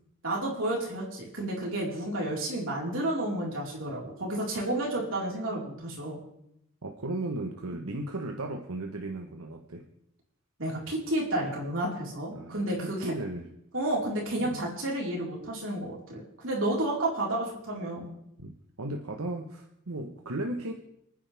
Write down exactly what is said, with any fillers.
나도 보여드렸지. 근데 그게 누군가 열심히 만들어 놓은 건지 아시더라고. 거기서 제공해줬다는 생각을 못 하셔. 어, 그러면은 그 링크를 따로 보내드리는 거는 어때? 내가 피티 했다니까, 눈앞에서. 아, 근데 그게, 피티를. 어, 근데 개념 자체를 이해를 못 하시는 것 같아. 근데 너도 아까 바다가 좋다며. 아, 근데 바다, 뭐, 글램핑?